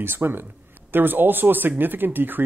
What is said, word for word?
obese women. There was also a significant decrease